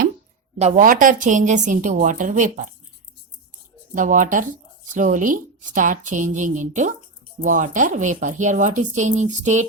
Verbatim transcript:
the water changes into water vapor. The water slowly start changing into water vapor. Here what is changing? State